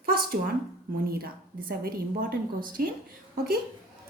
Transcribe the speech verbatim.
First one, Munira. This is a very important question. Okay.